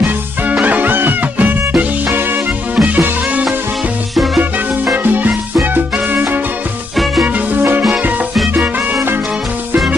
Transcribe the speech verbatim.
(no speech)